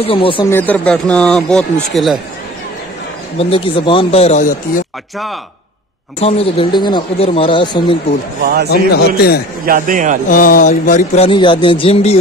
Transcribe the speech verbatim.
के मौसम में इधर बैठना बहुत मुश्किल है, बंदे की जुबान बाहर आ जाती है। अच्छा, सामने जो बिल्डिंग है ना, उधर हमारा है स्विमिंग पूल, हम नहाते हैं। यादें हमारी पुरानी यादें, जिम भी